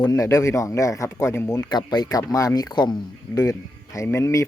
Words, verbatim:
หมุนเด้อพี่น้องเด้อครับก็จะหมุนกลับไปกลับมามีคอมลื่นให้มันมี